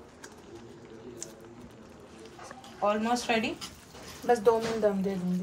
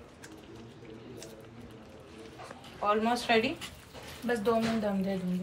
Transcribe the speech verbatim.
Almost ready, बस दो minute दम दे दूंगी।